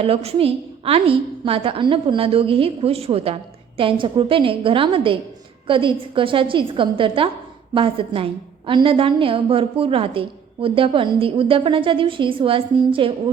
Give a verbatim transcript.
लक्ष्मी आणि माता अन्नपूर्णा दोघेही खुश होतात. त्यांच्या कृपेने घरामध्ये कधीच कशाचीच कमतरता भासत नाही. अन्नधान्य भरपूर राहते. उद्यापन दि उद्यापनाच्या दिवशी सुवासिनींचे